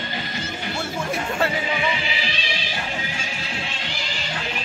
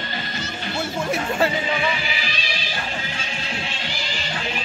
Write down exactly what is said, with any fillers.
Bulbulin ka na lang ako.